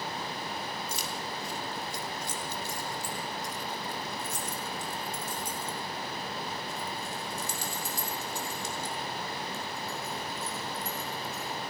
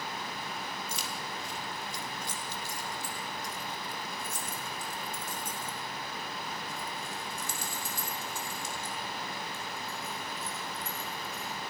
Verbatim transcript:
(no speech)